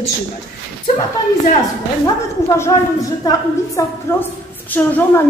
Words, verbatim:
trzymać. Co ma Pani za złe, nawet uważając, że ta ulica wprost sprzężona